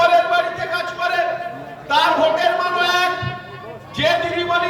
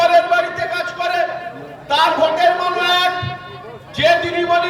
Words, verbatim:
বাড়িতে কাজ করে তার ভোটের মান এক, যে দিদিমণি